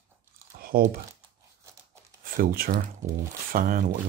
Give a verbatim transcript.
hob filter or fan or whatever